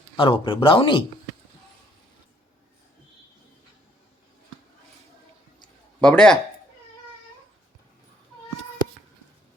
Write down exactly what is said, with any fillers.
अरे बापरे, ब्राउनी. बाबड्या